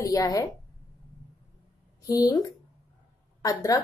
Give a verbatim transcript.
लिया है हींग, अदरक,